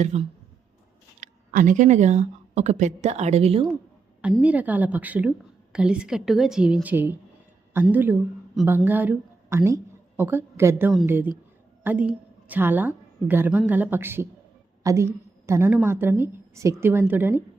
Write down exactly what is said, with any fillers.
పూర్వం అనగనగా ఒక పెద్ద అడవిలో అన్ని రకాల పక్షులు కలిసికట్టుగా జీవించేవి. అందులో బంగారు అనే ఒక గద్ద ఉండేది. అది చాలా గర్వం గల పక్షి. అది తనను మాత్రమే శక్తివంతుడని